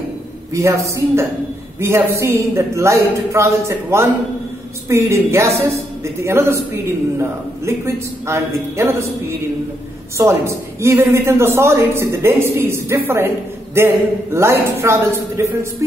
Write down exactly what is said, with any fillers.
we have seen that. We have seen that light travels at one speed in gases, with another speed in uh, liquids, and with another speed in solids. Even within the solids, if the density is different, then light travels with a different speed.